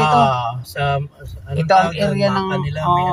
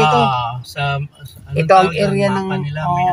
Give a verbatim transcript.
ito. Uh, sa, sa ano ito ang area ng... Kanila, uh,